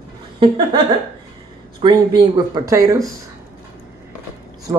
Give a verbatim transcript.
It's green bean with potatoes.